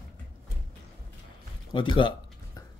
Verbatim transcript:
어디가?